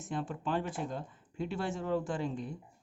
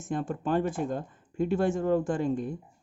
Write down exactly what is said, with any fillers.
यहाँ पर पाँच बचेगा, फिर डिवाइजर वाला उतारेंगे